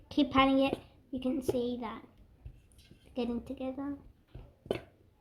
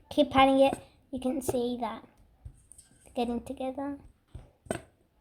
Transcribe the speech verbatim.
keep patting it, you can see that getting together.